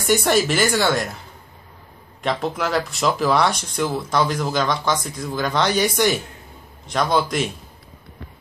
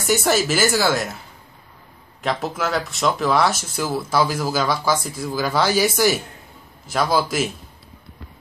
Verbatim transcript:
ser isso aí, beleza, galera? Daqui a pouco nós vamos pro shopping, eu acho. Se eu, talvez eu vou gravar, com quase certeza eu vou gravar. E é isso aí. Já voltei.